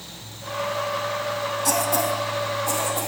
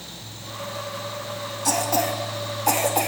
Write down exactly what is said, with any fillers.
(no speech)